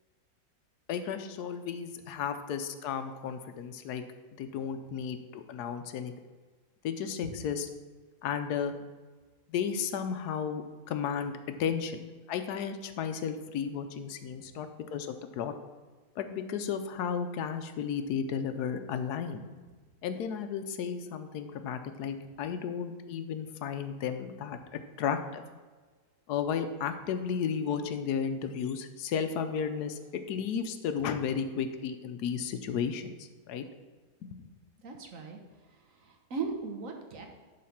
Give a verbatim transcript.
My crushes always have this calm confidence, like they don't need to announce anything. They just exist, and uh, they somehow command attention. I catch myself rewatching scenes not because of the plot, but because of how casually they deliver a line. And then I will say something dramatic like, I don't even find them that attractive. Uh, while actively rewatching their interviews, self awareness, it leaves the room very quickly in these situations, right? That's right. And what get